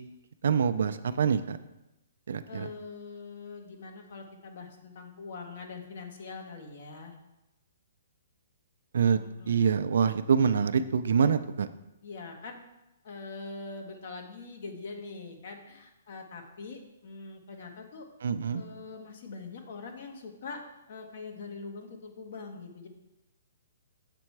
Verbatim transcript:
Kita mau bahas apa nih, Kak, kira-kira? Eee, gimana kalau kita bahas tentang keuangan dan finansial kali ya? Eee, Mhm. iya. Wah, itu menarik tuh. Gimana tuh, Kak? Iya kan, eee, bentar lagi gajian nih kan, eee, tapi, mmm, ternyata tuh, Mhm. eee, masih banyak orang yang suka, eee, kayak gali lubang tutup lubang gitu. Ja